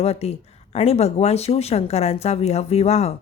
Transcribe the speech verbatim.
पार्वती आणि भगवान शिवशंकरांचा विवाह